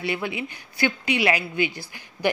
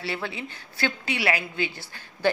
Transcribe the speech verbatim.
available in fifty languages. The